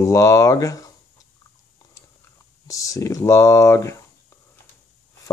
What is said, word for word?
log, let's see, log